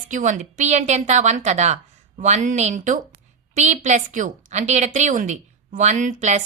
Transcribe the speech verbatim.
Queue ఉంది. P అంటే ఎంత? వన్ కదా. One into P plus Q అంటే ఇక్కడ త్రీ ఉంది. One plus